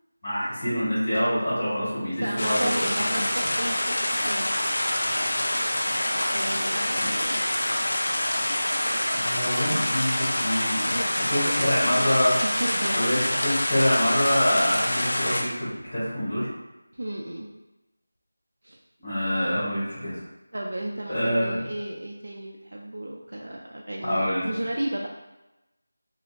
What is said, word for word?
مع حسين والناس دي اه واتقطعوا خلاص لا وبيدسوا بعض بس بس انا حاسه حسين اه يعني أنا والله مش مبسوط معاهم الصوت طلع مرة ولاد الصوت طلع مرة حسيت الصوت في كتافهم دول م- آه ما بيبقوش كده طب انت مثلا آه ايه ايه تاني بتحبه كأغاني هقول مش غريبة بقى؟